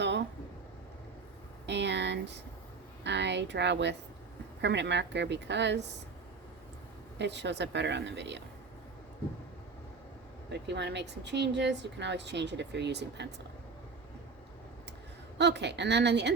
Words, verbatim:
and I draw with permanent marker because it shows up better on the video. But if you want to make some changes, you can always change it if you're using pencil. Okay, and then on the